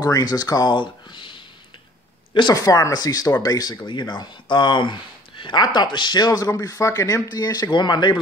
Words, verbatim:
Walgreens is called. It's a pharmacy store, basically, you know. Um, I thought the shelves are going to be fucking empty and shit. One of my neighbors